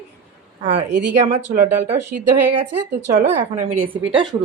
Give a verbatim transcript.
আর এদিকে আমার ছোলার ডালটাও সিদ্ধ হয়ে গেছে। তো চলো এখন আমি রেসিপিটা শুরু